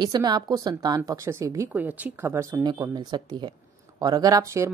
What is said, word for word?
इस समय आपको संतान पक्ष से भी कोई अच्छी खबर सुनने को मिल सकती है। और अगर आप शेयर